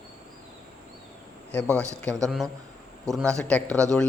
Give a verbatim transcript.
हे बघा शेतकरी मित्रांनो, पूर्ण असं ट्रॅक्टरला जोडले